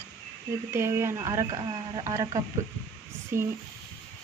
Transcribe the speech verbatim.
இதுக்கு தேவையான அரை அரை கப்பு சீனி,